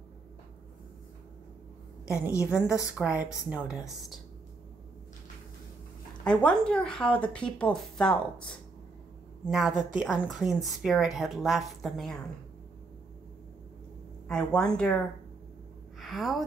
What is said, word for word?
And even the scribes noticed. I wonder how the people felt now that the unclean spirit had left the man. I wonder how